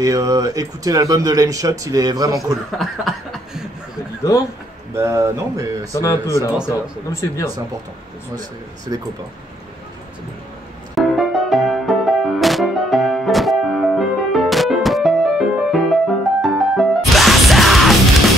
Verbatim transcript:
Et euh, écoutez l'album de Lame Shot, il est vraiment cool. Bah dis donc. Bah non mais ça m'a un peu là. Non mais c'est bien. C'est important. Ouais, c'est des copains. C'est bon.